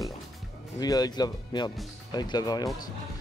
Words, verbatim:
Vu avec la... Merde, avec la variante.